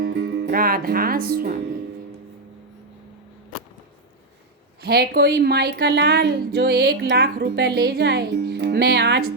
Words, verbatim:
राधा स्वामी। है कोई माई का लाल जो एक लाख रुपए ले जाए, मैं आज